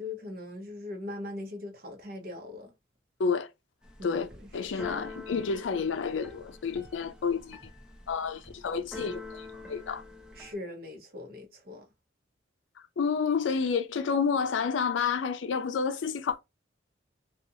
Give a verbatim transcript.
就是可能就是慢慢那些就淘汰掉了。对对，但是呢预制菜也越来越多，所以这些都已经呃已经成为记忆中的一种味道。是，没错没错。嗯，所以这周末想一想吧，还是要不做个四喜烤